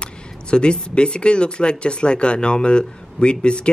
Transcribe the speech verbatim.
So this basically looks like just like a normal wheat biscuit.